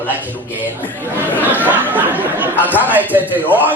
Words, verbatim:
Like Lugano. I can't tell you.